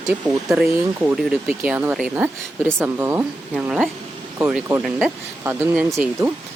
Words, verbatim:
പൂത്തറയും കോടി ഉടുപ്പിക്കുക എന്ന് പറയുന്ന ഒരു സംഭവം ഞങ്ങളെ കോഴിക്കോടുണ്ട്. അതും ഞാൻ ചെയ്തു.